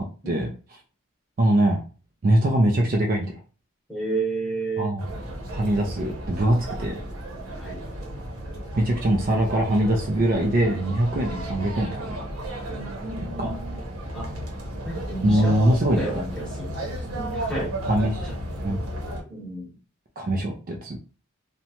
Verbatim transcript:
あって、あのね、ネタがめちゃくちゃでかいんだよ。へー。あの、はみ出す、分厚くて、めちゃくちゃもう皿からはみ出すぐらいで、にひゃくえんとかさんびゃくえんとか。ものすごいね。亀、亀章ってやつ。